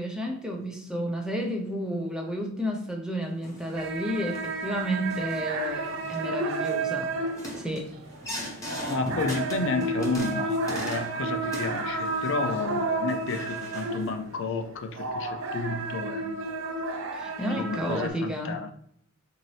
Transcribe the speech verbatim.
Recente ho visto una serie T V, la cui ultima stagione è ambientata lì e effettivamente è meravigliosa. Sì. Ma poi dipende anche a uno cosa, cosa ti piace, però a me piace tanto Bangkok perché c'è tutto, è Non è una cosa caotica. fantastica.